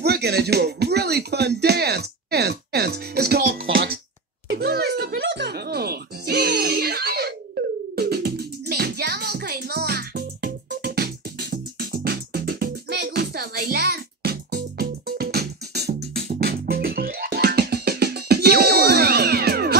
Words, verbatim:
we're gonna do a really fun dance. Dance, dance. It's called Clocks. ¿Dónde está pelota? Oh. Sí. Me llamo Kailoa. Me gusta bailar.